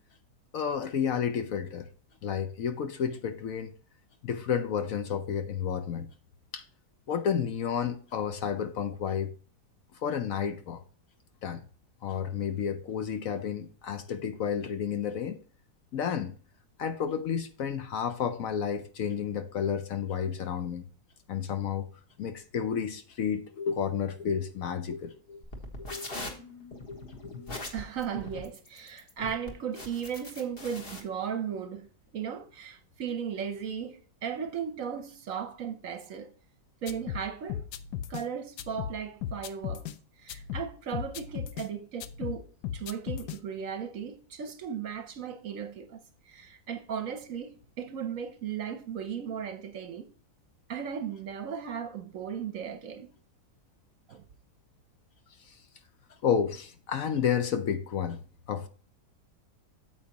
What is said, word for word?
A reality filter, like you could switch between different versions of your environment. What a neon or cyberpunk vibe for a night walk, done. Or maybe a cozy cabin aesthetic while reading in the rain, done. I'd probably spend half of my life changing the colors and vibes around me, and somehow makes every street corner feels magical. Yes, and it could even sync with your mood. You know, feeling lazy, everything turns soft and passive. Feeling hyper, colors pop like fireworks. I'd probably get addicted to tweaking reality just to match my inner chaos. And honestly, it would make life way more entertaining, and I'd never have a boring day again. Oh, and there's a big one of